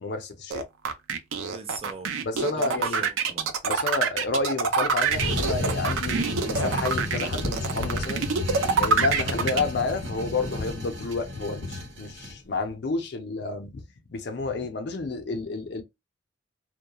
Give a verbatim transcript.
ممارسه الشيء. بس انا يعني بس انا رايي مختلف عنك. انا عندي مثال حي كده حد من صحابي مثلا يعني مهما خليه قاعد معانا فهو برضه هيفضل طول الوقت هو مش مش ما عندوش ال بيسموها ايه ما عندوش ال ال ال